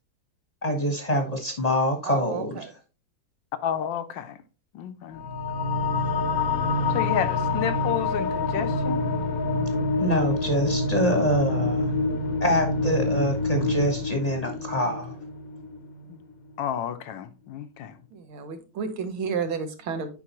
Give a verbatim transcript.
I just have a small Oh, cold. okay. Oh, okay. Okay. So you had the sniffles and congestion? No, just uh, after uh, congestion and a cough. Oh, okay. Okay. Yeah, we we can hear that it's kind of